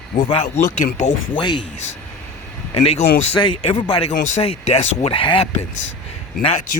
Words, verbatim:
without looking both ways. And they gonna say, everybody gonna say, that's what happens. Not you